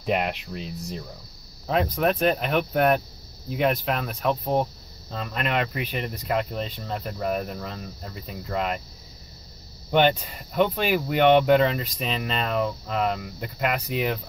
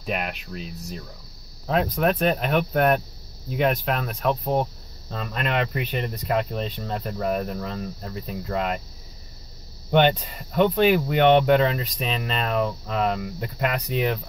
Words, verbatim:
dash read zero. All right, so that's it. I hope that you guys found this helpful. Um, I know I appreciated this calculation method rather than run everything dry. But hopefully we all better understand now um, the capacity of